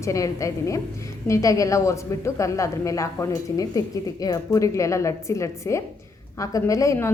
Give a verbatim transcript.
ಚೆನ್ನಾಗಿ ಹೇಳ್ತಾ ಇದ್ದೀನಿ. ನೀಟಾಗೆಲ್ಲ ಒರೆಸ್ಬಿಟ್ಟು ಕಲ್ಲು ಅದ್ರ ಮೇಲೆ ಹಾಕ್ಕೊಂಡಿರ್ತೀನಿ. ತಿಕ್ಕಿ ತಿಕ್ಕಿ ಪೂರಿಗಳೆಲ್ಲ ಲಟ್ಸಿ ಲಟ್ಸಿ ಹಾಕಿದ್ಮೇಲೆ ಇನ್ನೊಂದು